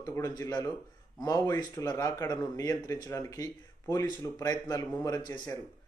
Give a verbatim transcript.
కొత్తగూడెం జిల్లాలో మావోయిస్టుల రాకడను నియంత్రించడానికి పోలీసులు ప్రయత్నాలు ముమ్మరం చేశారు.